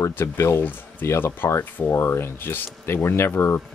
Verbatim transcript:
to build the other part for, and just they were never